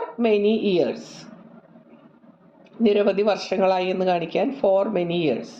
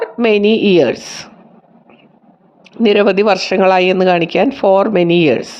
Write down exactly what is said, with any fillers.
Many years, നിരവധി വർഷങ്ങളായി എന്ന് കാണിക്കാൻ ഫോർ മെനി ഇയേഴ്സ്.